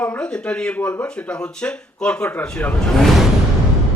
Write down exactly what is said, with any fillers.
আমরা যেটা নিয়ে বলবো সেটা হচ্ছে কর্কট রাশির আলোচনা।